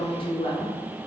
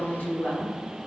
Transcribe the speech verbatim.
bermunculan